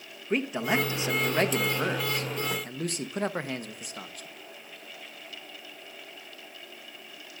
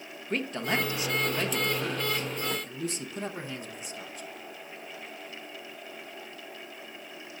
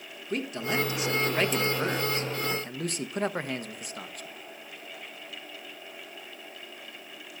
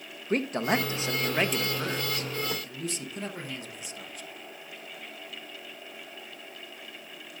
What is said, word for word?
Greek dialects are irregular verbs. And Lucy put up her hands with astonishment.